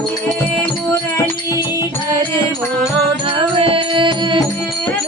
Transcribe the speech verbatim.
Muralidhar Madhav